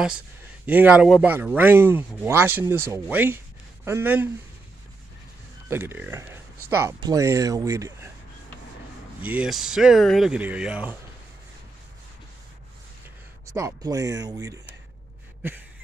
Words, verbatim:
You ain't gotta worry about the rain washing this away or nothing. Look at there. Stop playing with it. Yes, sir. Look at there, y'all. Stop playing with it.